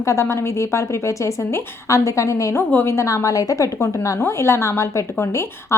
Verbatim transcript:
కదా మనం ఈ దీపాలు ప్రిపేర్ చేసింది, అందుకని నేను గోవింద నామాలు అయితే పెట్టుకుంటున్నాను. ఇలా నామాలు పెట్టుకోండి.